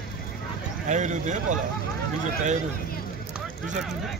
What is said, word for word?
Aéreo dele, olha lá. Vídeo até aéreo. Vídeo aqui.